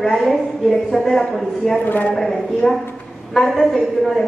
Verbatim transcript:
Rurales, Dirección de la Policía Rural Preventiva, martes veintiuno de